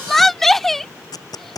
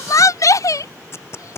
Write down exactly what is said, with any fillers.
Love me!